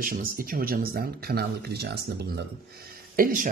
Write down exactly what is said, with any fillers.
İki hocamızdan kanallık ricasında bulunalım. El